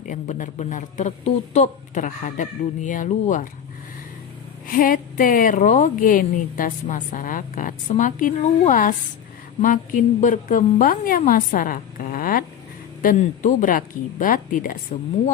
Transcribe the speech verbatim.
yang benar-benar tertutup terhadap dunia luar. Heterogenitas masyarakat semakin luas, makin berkembangnya masyarakat tentu berakibat tidak semua